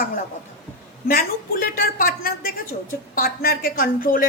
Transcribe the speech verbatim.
বাংলা কথা। ম্যানুপুলেটার পার্টনার দেখেছো, যে পার্টনারকে কন্ট্রোলে